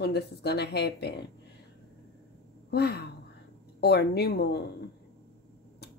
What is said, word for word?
when this is going to happen. Wow. Or new moon.